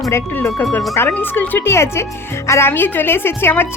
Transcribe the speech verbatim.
আমরা একটু লক্ষ্য করবো, কারণ স্কুল ছুটি আছে। আর আমিও চলে এসেছি আমার